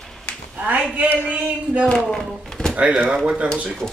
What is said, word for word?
¡Ay, qué lindo! Ahí le da vuelta al hocico.